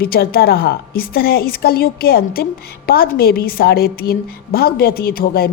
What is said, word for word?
विचरता रहा। इस तरह इस कलयुग के अंतिम पाद में भी साढ़े तीन भाग व्यतीत हो गए।